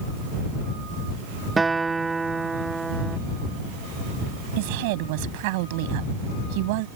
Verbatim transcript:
His head was proudly up. He was